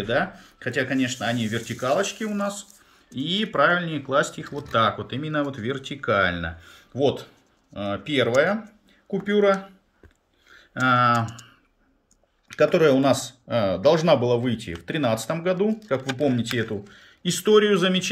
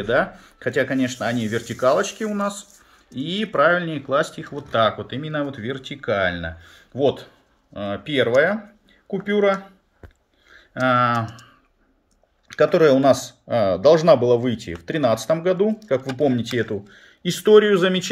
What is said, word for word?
да? Хотя, конечно, они вертикалочки у нас. И правильнее класть их вот так вот, именно вот вертикально. Вот первая купюра, которая у нас должна была выйти в две тысячи тринадцатом году. Как вы помните эту историю замечательную.